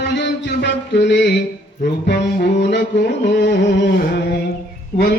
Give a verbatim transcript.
పూజించు భక్తుని రూపంబునకును